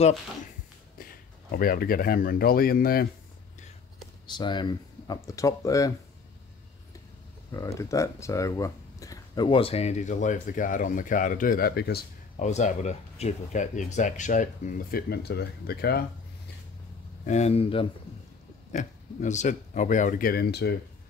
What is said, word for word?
up, I'll be able to get a hammer and dolly in there. Same up the top there, where I did that. So uh, it was handy to leave the guard on the car to do that, because I was able to duplicate the exact shape and the fitment to the, the car. And um, yeah, as I said, I'll be able to get into